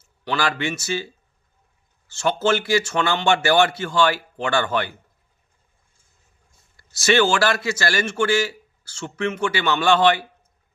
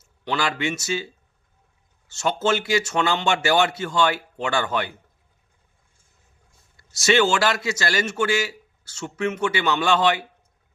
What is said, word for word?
ওনার বেঞ্চে সকলকে ছ নাম্বার দেওয়ার কি হয় অর্ডার হয়। সে অর্ডারকে চ্যালেঞ্জ করে সুপ্রিম কোর্টে মামলা হয়।